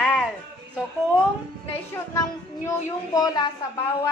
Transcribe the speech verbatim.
So kung na-shoot ng nyo yung bola sa bawat